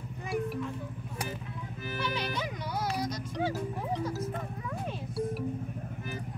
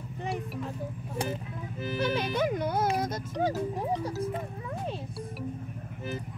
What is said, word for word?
Place other part. Hey Megan, no, that's not good. That's not nice.